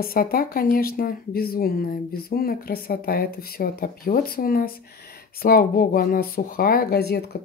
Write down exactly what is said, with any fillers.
Красота, конечно, безумная, безумная красота. Это все отопьется у нас. Слава богу, она сухая, газетка